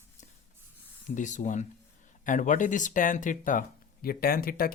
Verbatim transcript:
this one. And what is this tan theta? ये tan theta